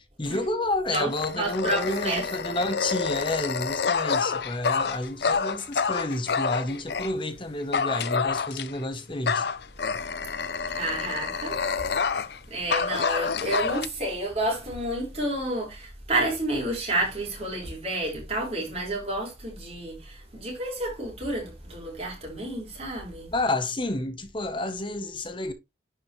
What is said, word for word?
E jogou, né? Fazer nautinha, é, justamente. Tipo, é, a gente faz essas coisas, tipo, a gente aproveita mesmo a viagem, não pode fazer um negócio diferente. É, não, eu, eu não sei, eu gosto muito, parece meio chato esse rolê de velho, talvez, mas eu gosto de, de conhecer a cultura do, do lugar também, sabe? Ah, sim, tipo, às vezes isso é legal.